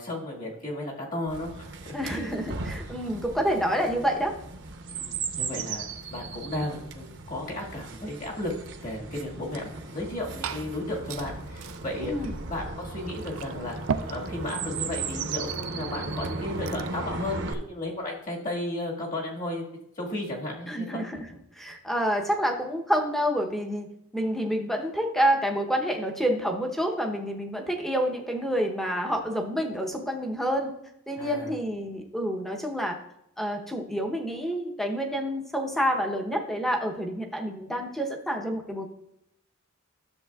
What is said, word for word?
Sông ngoài biển kia mới là cá to đó. Ừ, cũng có thể nói là như vậy đó. Như vậy là bạn cũng đang có cái áp cảm với cái áp lực về cái việc bố mẹ giới thiệu cái đối tượng cho bạn. Vậy ừ. bạn có suy nghĩ được rằng là khi mà áp lực như vậy thì liệu là bạn có những cái lựa chọn tháo bạo hơn, như lấy một anh trai Tây cao to đen hôi châu Phi chẳng hạn? Ờ, chắc là cũng không đâu, bởi vì thì mình thì mình vẫn thích, a, cái mối quan hệ nó truyền thống một chút, và mình thì mình vẫn thích yêu những cái người mà họ giống mình ở xung quanh mình hơn. Tuy nhiên À, thì, ừ, nói chung là, ờ, chủ yếu mình nghĩ cái nguyên nhân sâu xa và lớn nhất đấy là ở thời điểm hiện tại mình đang chưa sẵn sàng cho một cái mối